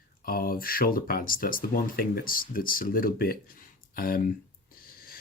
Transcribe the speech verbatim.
of shoulder pads. That's the one thing that's that's a little bit um,